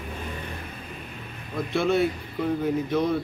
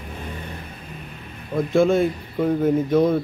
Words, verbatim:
और चलो कोई नहीं, जो